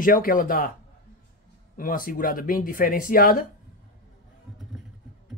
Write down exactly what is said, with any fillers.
gel, que ela dá uma segurada bem diferenciada.